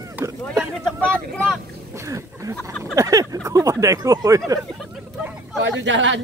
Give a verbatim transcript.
Goyang di tempat gerak. Ku pada goyang. Baju jalan.